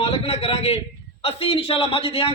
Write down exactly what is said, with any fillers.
ਮਾਲਕ ਨਾ ਕਰਾਂਗੇ। ਅਸੀਂ ਇਨਸ਼ਾਅੱਲਾ ਮੱਝ ਦਿਆਂਗੇ।